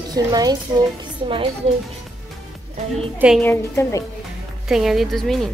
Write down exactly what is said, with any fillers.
Que mais looks, mais look. Aí tem ali também. Tem ali dos meninos.